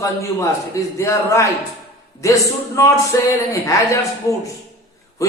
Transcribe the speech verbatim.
consumers. It is their right. They should not sell any hazardous goods